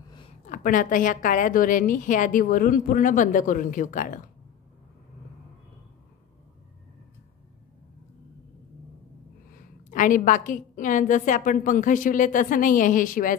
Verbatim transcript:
आपण आता ह्या काळ्या दोऱ्यांनी हे आधी वरून पूर्ण बंद करून घेऊ काळं. आणि बाकी जसे आपण पंख शिवले तसं नाही आहे हे शिवायचं.